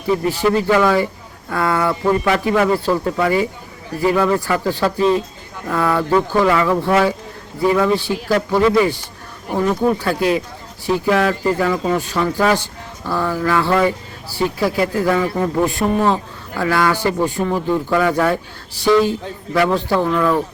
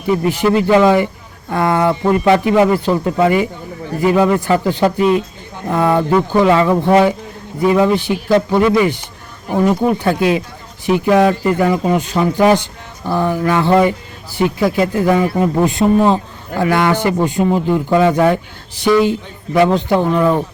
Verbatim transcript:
একটি বিশ্ববিদ্যালয় পরিপাটিভাবে চলতে পারে, যেভাবে ছাত্রছাত্রী দুঃখ লাঘব হয়, যেভাবে শিক্ষার পরিবেশ অনুকূল থাকে, শিক্ষাতে যেন কোনো সন্ত্রাস না হয়, শিক্ষাক্ষেত্রে যেন কোনো বৈষম্য না আসে, বৈষম্য দূর করা যায়, সেই ব্যবস্থা ওনারাও